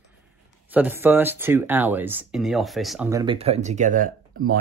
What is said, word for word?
For the first two hours in the office, I'm going to be putting together my